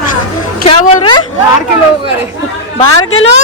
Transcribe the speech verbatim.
क्या बोल रहे? बाहर के लोग बाहर के लोग